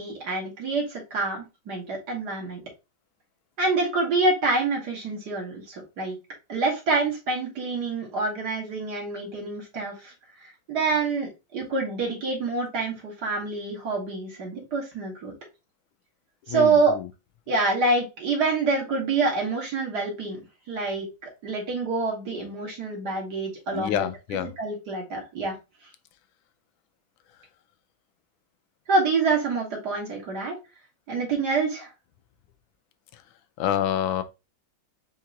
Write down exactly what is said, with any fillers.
and creates a calm mental environment. And there could be a time efficiency also, like less time spent cleaning, organizing, and maintaining stuff. Then you could dedicate more time for family, hobbies, and the personal growth. So, Hmm. yeah, like even there could be a emotional well-being, like letting go of the emotional baggage along with Yeah, the yeah. physical clutter. Yeah. So these are some of the points I could add. Anything else? Uh,